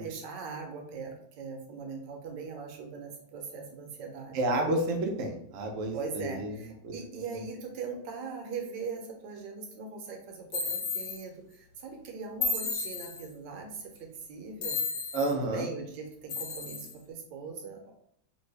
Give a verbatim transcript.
deixar a água perto, que é fundamental também, ela ajuda nesse processo da É, ansiedade. água sempre tem. Água, isso Pois é. aí é uma coisa que E e aí tu tentar rever essa tua agenda, se tu não consegue fazer um pouco mais cedo, sabe, criar uma rotina, apesar de ser flexível, tudo bem, Aham. no dia que tu tem compromisso com a tua esposa